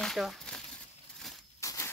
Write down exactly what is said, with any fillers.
Ito.